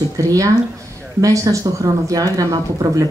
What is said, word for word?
τρία μέσα στο χρονοδιάγραμμα που προβλεπόταν